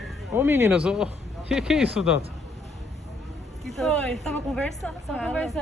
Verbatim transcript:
Ô menina's, o que, que é isso, Danta? Que foi? Tava conversando. Tava conversando.